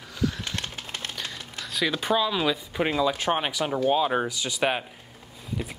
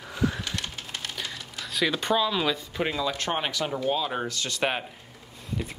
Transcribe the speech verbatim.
See, the problem with putting electronics underwater is just that if you